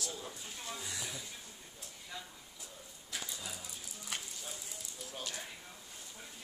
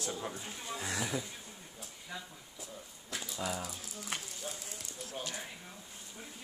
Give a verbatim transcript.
Wow.